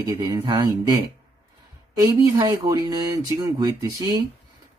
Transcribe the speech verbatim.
되게 되는 상황인데 에이비 사의 거리는 지금 구했듯이